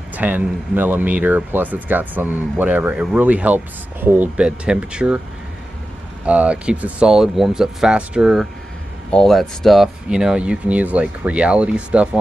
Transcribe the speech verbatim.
ten millimeter, plus it's got some whatever. It really helps hold bed temperature, uh, keeps it solid, warms up faster, all that stuff. You know, you can use like Creality stuff on